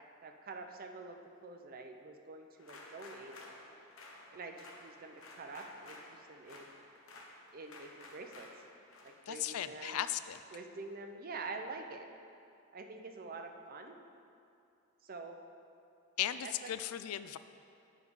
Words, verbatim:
I've cut up several of the clothes that I was going to like, donate, and I just used them to cut up and use them in, in making bracelets. Like That's fantastic. Them, twisting them. Yeah, I like it. I think it's a lot of fun. So. And it's good for the environment.